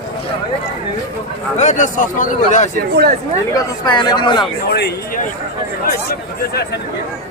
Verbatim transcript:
চশমাটো গৈ আছে